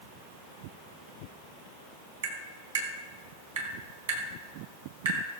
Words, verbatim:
(no speech)